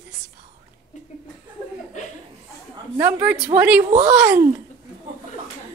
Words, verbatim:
this phone. Number twenty-one.